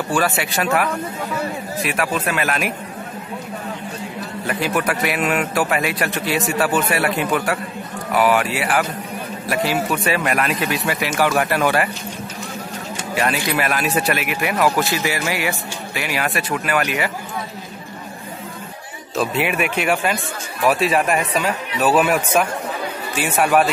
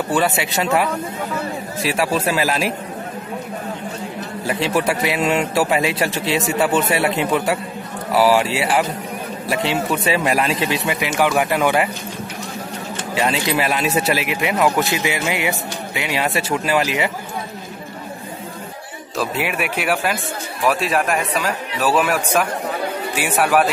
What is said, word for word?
पूरा सेक्शन था सीतापुर से मैलानी। लखीमपुर तक ट्रेन तो पहले ही चल चुकी है सीतापुर से लखीमपुर तक, और ये अब लखीमपुर से मैलानी के बीच में ट्रेन का उद्घाटन हो रहा है, यानी कि मैलानी से चलेगी ट्रेन और कुछ ही देर में ये ट्रेन यहाँ से छूटने वाली है। तो भीड़ देखिएगा फ्रेंड्स, बहुत ही ज्यादा है इस समय, लोगों में उत्साह। तीन साल बाद